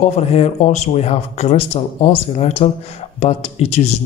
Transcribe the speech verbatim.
Over here also we have crystal oscillator, but it is